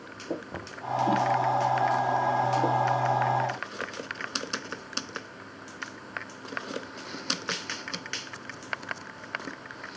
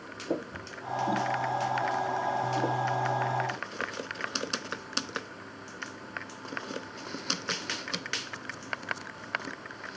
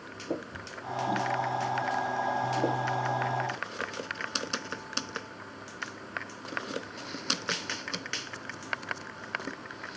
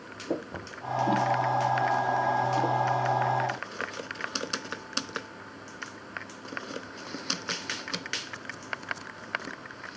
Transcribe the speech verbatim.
(no speech)